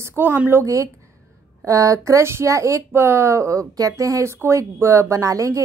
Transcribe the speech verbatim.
इसको हम लोग एक क्रश या एक आ, कहते हैं इसको एक बना लेंगे।